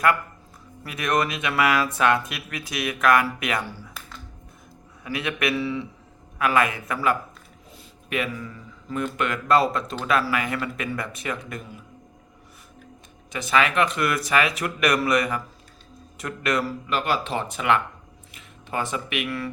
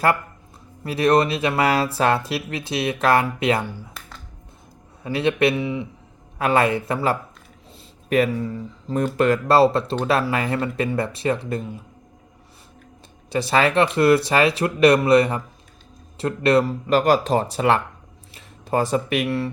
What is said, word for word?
ครับวิดีโอนี้จะมาสาธิตวิธีการเปลี่ยนอันนี้จะเป็นอะไหล่สำหรับเปลี่ยนมือเปิดเบ้าประตูด้านในให้มันเป็นแบบเชือกดึงจะใช้ก็คือใช้ชุดเดิมเลยครับชุดเดิมแล้วก็ถอดฉลักถอดสปริง